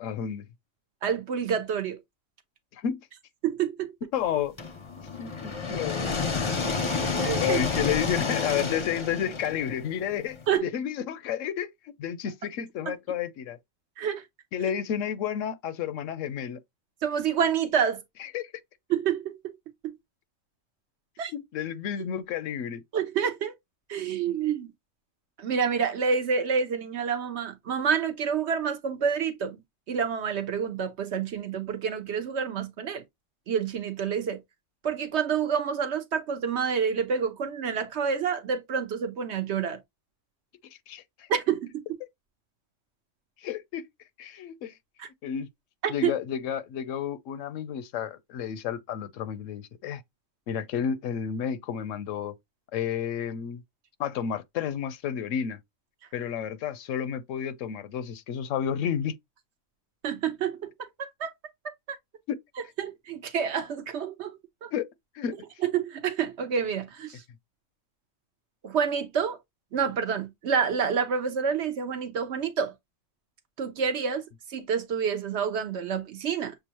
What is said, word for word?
¿A dónde? Al purgatorio. No. ¿Qué le dice? A ver, de ese, entonces calibre. Mira, del mismo calibre del chiste que usted me acaba de tirar. ¿Qué le dice una iguana a su hermana gemela? Somos iguanitas. Del mismo calibre. Mira, mira, le dice, le dice el niño a la mamá, mamá, no quiero jugar más con Pedrito. Y la mamá le pregunta, pues al chinito, ¿por qué no quieres jugar más con él? Y el chinito le dice, porque cuando jugamos a los tacos de madera y le pegó con uno en la cabeza, de pronto se pone a llorar. Llega, llega, llega un amigo y está, le dice al, al otro amigo, le dice, eh, mira que el, el médico me mandó eh, a tomar tres muestras de orina, pero la verdad solo me he podido tomar dos, es que eso sabe horrible. ¡Qué asco! Ok, mira. Juanito, no, perdón, la, la, la profesora le dice a Juanito, Juanito, ¿tú qué harías si te estuvieses ahogando en la piscina?